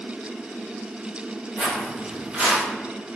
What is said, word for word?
(no speech)